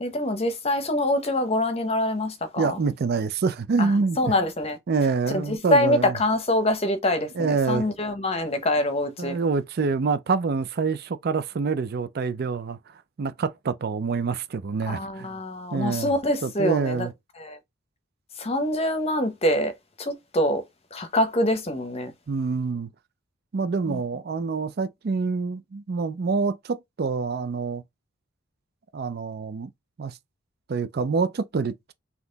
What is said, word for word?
え、でも実際そのお家はご覧になられましたいや、か？見てないです。あ、そうなんですね。えじゃあえ、実際見た多分、感想が知りたいですね。ええさんじゅうまん円で買えるお家。うち、まあ多分最初から住める状態ではなかったとは思いますけどね。ああ、まあそええ、うでちょっと、えすよね。だっえ、てさんじゅうまんってちょっと破格ですもんね。うん。まあでうん。も、あの、最近、もう、もうちょっと、あの、あの、まあ、しというか、もうちょっと立